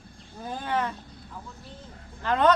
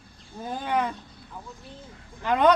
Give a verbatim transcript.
เอาคนนี้เอารถ